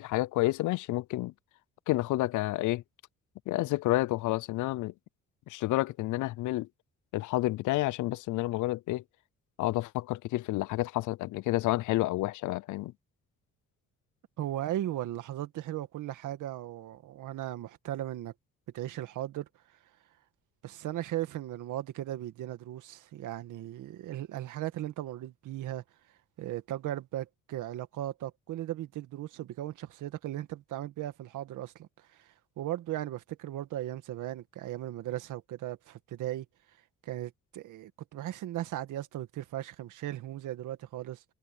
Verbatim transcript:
حاجة كويسة ماشي ممكن ممكن ناخدها كإيه، كذكريات وخلاص، إنما م مش لدرجة إن أنا أهمل الحاضر بتاعي عشان بس إن أنا مجرد إيه، أقعد أفكّر كتير في الحاجات حصلت قبل كده سواء حلوة أو وحشة بقى فاهمني؟ هو ايوه اللحظات دي حلوة كل حاجة و... وانا محترم انك بتعيش الحاضر. بس انا شايف ان الماضي كده بيدينا دروس، يعني ال- الحاجات اللي انت مريت بيها، آه، تجاربك، علاقاتك، كل ده بيديك دروس وبيكون شخصيتك اللي انت بتتعامل بيها في الحاضر اصلا. وبرضه يعني بفتكر برضه ايام زمان، ك- ايام المدرسة وكده في ابتدائي، كانت آه، كنت بحس ان الناس عادي يا اسطى بكتير فشخ، مش شايل هموم زي دلوقتي خالص.